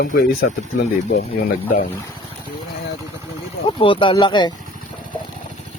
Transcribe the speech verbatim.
Alam ko yung isa, tatlong libo, yung nag-down. Opo, talak eh.